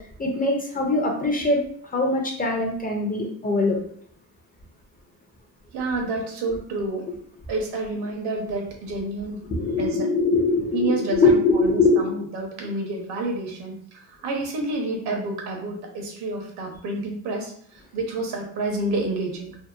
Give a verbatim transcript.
It makes how you appreciate how much talent can be overlooked. Yeah, that's so true. It's a reminder that genuine as genius doesn't always come without immediate validation. I recently read a book about the history of the printing press, which was surprisingly engaging.